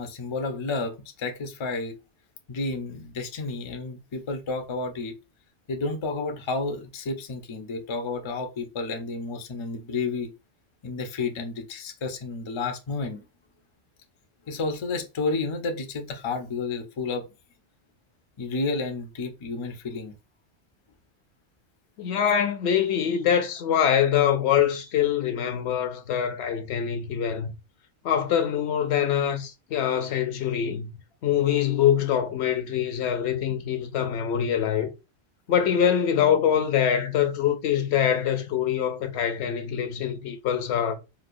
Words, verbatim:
a symbol of love, sacrifice, dream, destiny, and people talk about it. They don't talk about how it shapes thinking. They talk about how people and the emotion and the bravery in the fate and the discussion in the last moment. It's also the story, you know, that reaches the heart because it's full of real and deep human feeling. Yeah, and maybe that's why the world still remembers the Titanic even after more than a, s- a century. Movies, books, documentaries, everything keeps the memory alive. But even without all that, the truth is that the story of the Titanic lives in people's heart.